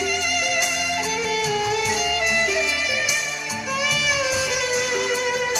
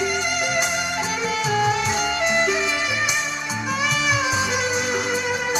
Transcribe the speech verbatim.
(no speech)